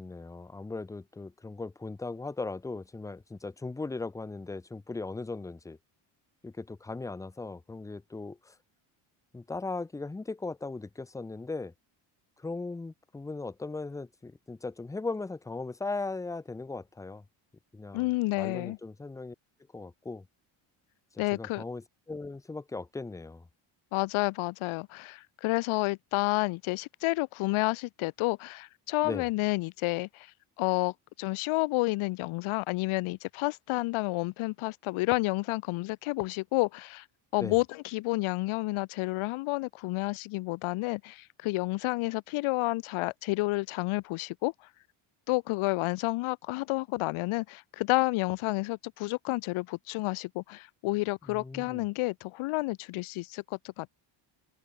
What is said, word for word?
네요. 아무래도 또 그런 걸 본다고 하더라도 정말 진짜 중불이라고 하는데 중불이 어느 정도인지 이렇게 또 감이 안 와서 그런 게 또 좀 따라하기가 힘들 것 같다고 느꼈었는데 그런 부분은 어떤 면에서 지 진짜 좀 해 보면서 경험을 쌓아야 되는 것 같아요. 그 그냥 음 말로는 네. 좀 설명이 힘들 것 같고 진짜 네. 제가 그 경험을 쌓을 수밖에 없겠네요. 맞아요, 맞아요. 그래서 일단 이제 식재료 구매하실 때도 네. 처음에는 이제 어 좀 쉬워 보이는 영상 아니면은 이제 파스타 한다면 원팬 파스타 뭐 이런 영상 검색해 보시고 어 네. 모든 기본 양념이나 재료를 한 번에 구매하시기보다는 그 영상에서 필요한 자 재료를 장을 보시고 또 그걸 완성하고 하도 하고 나면은 그다음 영상에서 좀 부족한 재료를 보충하시고 오히려 그렇게 음. 하는 게 더 혼란을 줄일 수 있을 것도 같